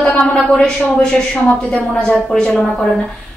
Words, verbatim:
কামনা করে সমাবেশের সমাপ্তিতে মোনাজাত পরিচালনা করেন